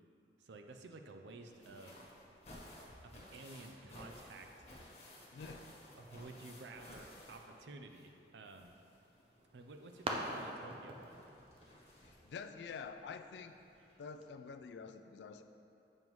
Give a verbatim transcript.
So like that seems like a waste of, of an alien contact. A would you rather opportunity. Um, like what, what's your opinion? That's yeah. I think that's. I'm glad that you asked it because I was.